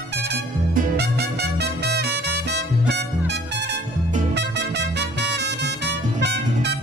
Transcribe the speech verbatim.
(no speech)